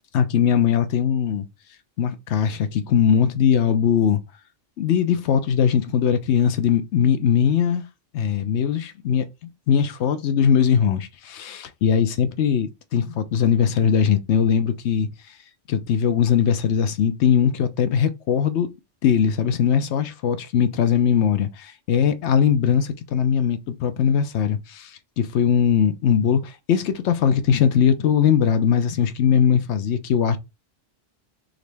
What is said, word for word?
Aqui minha mãe, ela tem um, uma caixa aqui com um monte de álbum de, de fotos da gente quando eu era criança, de mi, minha, é, meus, minha, minhas fotos e dos meus irmãos. E aí sempre tem foto dos aniversários da gente, né? Eu lembro que, que eu tive alguns aniversários assim, tem um que eu até recordo dele, sabe assim, não é só as fotos que me trazem a memória, é a lembrança que tá na minha mente do próprio aniversário, que foi um, um bolo. Esse que tu tá falando que tem chantilly, eu tô lembrado, mas assim, os que minha mãe fazia, que eu acho